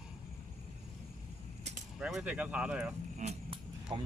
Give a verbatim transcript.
แบงค์ไม่เสกกระถาเลยเหรอ